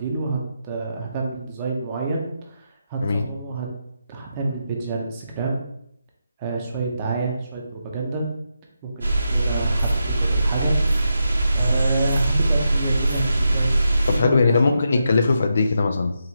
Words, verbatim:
له هت... هتعمل ديزاين معين، جميل. هتصممه، هت... هتعمل بيج على الانستجرام، آه شوية دعاية، شوية بروباجندا، ممكن نشوف لنا حد يوتيوبر ولا حاجة، آه هتبقى الدنيا هتبقى كويس. طب حلو، يعني ده ممكن يكلف له في قد ايه كده مثلا؟